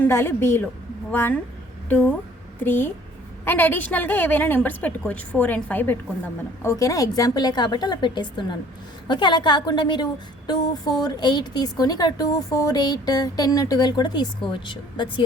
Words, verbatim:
ఉండాలి బీలో one two three and అడిషనల్గా ఏవైనా నెంబర్స్ పెట్టుకోవచ్చు, ఫోర్ అండ్ ఫైవ్ పెట్టుకుందాం మనం. ఓకేనా, ఎగ్జాంపులే కాబట్టి అలా పెట్టేస్తున్నాను. ఓకే, అలా కాకుండా మీరు టూ ఫోర్ ఎయిట్ తీసుకొని ఇక్కడ two four eight ten twelve కూడా తీసుకోవచ్చు. దట్స్